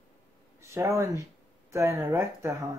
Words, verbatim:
Sjáum deine Rechte han.